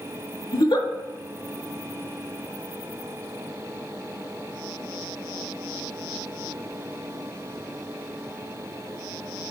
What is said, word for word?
(no speech)